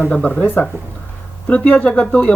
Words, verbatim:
ಅಂತ ಬರೆದ್ರೆ ಸಾಕು. ತೃತೀಯ ಜಗತ್ತು